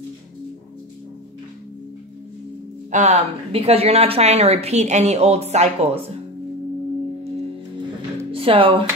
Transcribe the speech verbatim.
Um, because you're not trying to repeat any old cycles. So